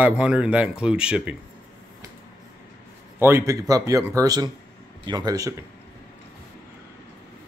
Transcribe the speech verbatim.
five hundred, and that includes shipping. Or you pick your puppy up in person, you don't pay the shipping.